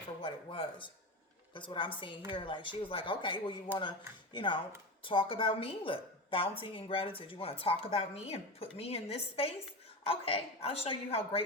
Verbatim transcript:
for what it was. That's what I'm seeing here. Like, she was like, okay, well, you want to, you know, talk about me? Look, bouncing in gratitude. You want to talk about me and put me in this space? Okay, I'll show you how great